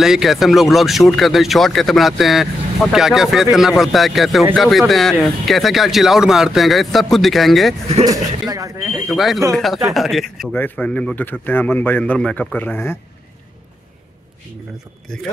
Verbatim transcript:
कैसे हम लोग व्लॉग शूट करते हैं, शॉर्ट कैसे बनाते हैं, क्या क्या फेस करना पड़ता है, कैसे हुक्का पीते हैं, कैसे क्या चिल आउट मारते हैं, गाइस सब कुछ दिखाएंगे। तो गाइस तो गाइस फाइनली हम लोग देख सकते हैं अमन भाई अंदर मेकअप कर रहे हैं।